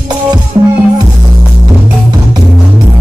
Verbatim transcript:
(no speech)